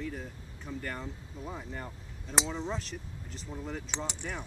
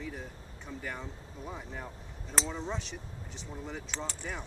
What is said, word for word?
to come down the line. Now, I don't want to rush it. I just want to let it drop down.